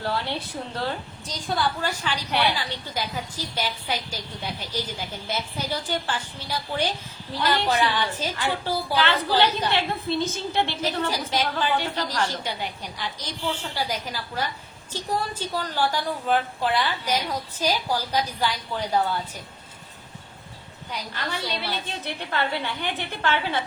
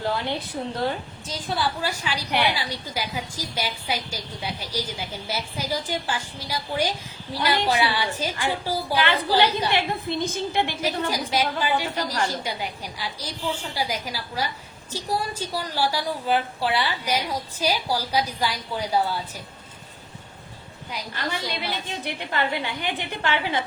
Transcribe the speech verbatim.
অনেক সুন্দর। যেসব আপুরা শাড়ি পরেন আমি একটু দেখাচ্ছি, ব্যাক সাইডটা একটু দেখাই। এই যে দেখেন ব্যাক সাইড হচ্ছে পাশমিনা করে মিনা করা আছে, ছোট বড় কাজগুলো কিন্তু একদম ফিনিশিংটা দেখলে তোমরা বুঝতে পারবে কতটা ভালো। ফিনিশিংটা দেখেন, আর এই পোরশনটা দেখেন আপুরা চিকন চিকন লতানো ওয়ার্ক করা, দেন হচ্ছে কলকা ডিজাইন করে দেওয়া আছে। আমার লেভেলে কেউ যেতে পারবে না, হ্যাঁ যেতে পারবে না।